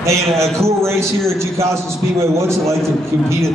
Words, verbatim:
Hey, a cool race here at Jocassee Speedway. What's it like to compete at